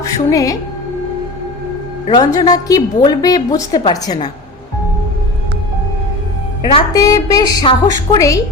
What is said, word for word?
শুনে রঞ্জনা কি বলবে বুঝতে পারছে না। রাতে বেশ সাহস করেই